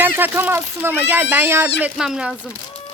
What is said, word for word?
Sen takamazsın ama gel, ben yardım etmem lazım.